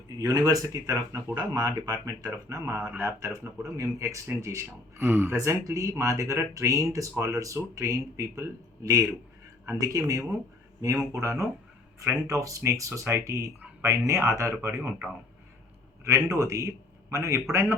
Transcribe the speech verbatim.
University తరఫున కూడా మా డిపార్ట్మెంట్ తరఫున మా ల్యాబ్ తరఫున కూడా మేము ఎక్స్టెండ్ చేసినాము. ప్రెజెంట్లీ మా దగ్గర ట్రైన్డ్ స్కాలర్స్ ట్రైన్డ్ పీపుల్ లేరు. అందుకే మేము మేము కూడాను ఫ్రంట్ ఆఫ్ స్నేక్ సొసైటీ పైనే ఆధారపడి ఉంటాము. రెండోది, మనం ఎప్పుడైనా